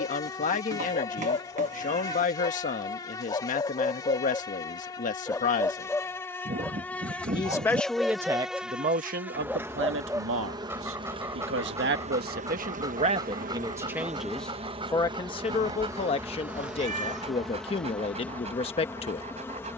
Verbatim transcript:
The unflagging energy shown by her son in his mathematical wrestlings less surprising. He especially attacked the motion of the planet Mars, because that was sufficiently rapid in its changes for a considerable collection of data to have accumulated with respect to it.